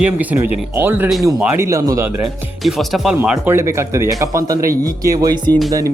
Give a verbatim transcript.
P M Kisan ಯೋಜನೆ already ನೀವು ಮಾಡಿಲ್ಲ ಅನ್ನೋದಾದರೆ ನೀವು ಫಸ್ಟ್ ಆಫ್ ಆಲ್ ಮಾಡ್ಕೊಳ್ಳೇಬೇಕಾಗ್ತದೆ. ಯಾಕಪ್ಪ ಅಂತಂದರೆ ಈ ಕೆ ವೈ ಸಿಯಿಂದ